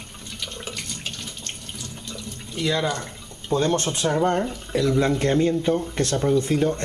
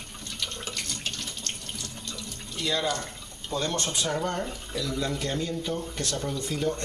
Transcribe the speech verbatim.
Y ahora podemos observar el blanqueamiento que se ha producido